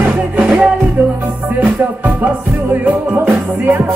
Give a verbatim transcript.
Я веду, все, кто посылаю, все.